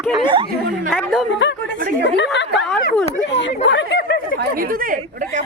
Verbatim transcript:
একদম পাওয়ারফুল।